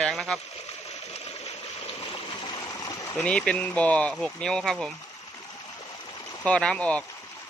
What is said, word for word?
แข็งนะครับตัวนี้เป็นบ่อหกนิ้วครับผมท่อน้ำออก